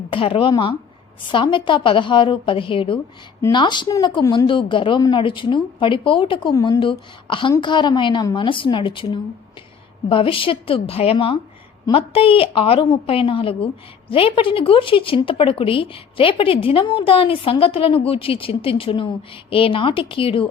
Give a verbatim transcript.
గర్వమా? సామెత పదహారు పదిహేడు. నాశనమునకు ముందు గర్వము నడుచును, పడిపోవుటకు ముందు అహంకారమైన మనసు నడుచును. భవిష్యత్తు భయమా? మత్తయి ఆరు ముప్పై నాలుగు. రేపటిని గూర్చి చింతపడకుడి, రేపటి దినము దాని సంగతులను గూర్చి చింతించును. ఏ నాటి కీడు